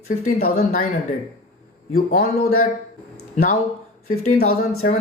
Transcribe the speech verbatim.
fifteen thousand nine hundred. You all know that now fifteen thousand seven